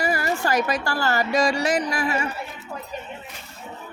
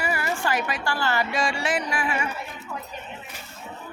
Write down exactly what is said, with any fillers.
ใส่ไปตลาดเดินเล่นนะคะ